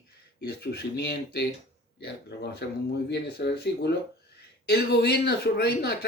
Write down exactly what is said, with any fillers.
y de su simiente, ya lo conocemos muy bien ese versículo, él gobierna su reino a